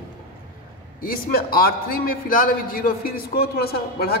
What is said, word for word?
इसमें are three में फिलहाल अभी जीरो, फिर इसको थोड़ा सा बढ़ा